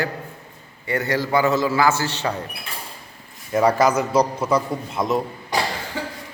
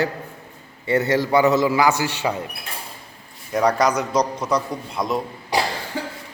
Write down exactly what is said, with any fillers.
এর হেল্পার হলো নাসির সাহেব। এরা কাজের দক্ষতা খুব ভালো।